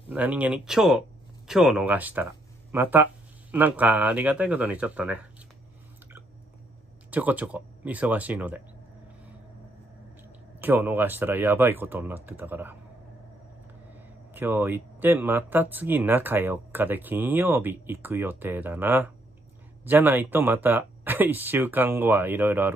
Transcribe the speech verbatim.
何気に今日、今日逃したら、また、なんかありがたいことにちょっとね、ちょこちょこ忙しいので、今日逃したらやばいことになってたから、今日行って、また次中よっかで金曜日行く予定だな。じゃないとまたいっしゅうかんごはいろいろある。